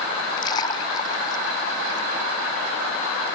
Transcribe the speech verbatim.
(no speech)